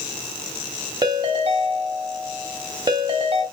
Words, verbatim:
(no speech)